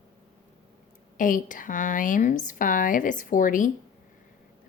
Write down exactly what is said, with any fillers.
eight times five is forty.